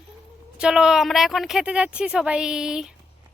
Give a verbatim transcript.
চলো আমরা এখন খেতে যাচ্ছি সবাই।